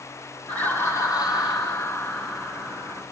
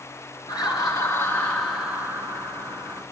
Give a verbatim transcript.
(no speech)